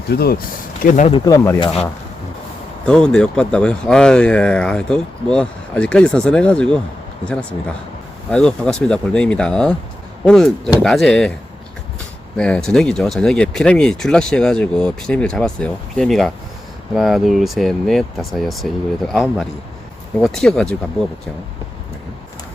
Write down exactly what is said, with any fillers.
그래도 꽤 날아들 거란 말이야. 더운데 욕 봤다고요? 아예 아, 더 뭐 아직까지 선선해가지고 괜찮았습니다. 아이고 반갑습니다. 볼메입니다. 오늘 낮에 네 저녁이죠. 저녁에 피레미 줄낚시 해가지고 피레미를 잡았어요. 피레미가 하나 둘 셋 넷 다섯 여섯 일곱 여덟 아홉 마리. 이거 튀겨가지고 한번 먹어볼게요.